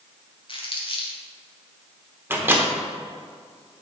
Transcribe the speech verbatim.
(no speech)